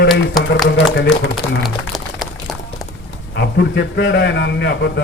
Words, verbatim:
ఈ సందర్భంగా తెలియపరుస్తున్నాను. అప్పుడు చెప్పాడు ఆయన అన్ని అబద్ధాలు.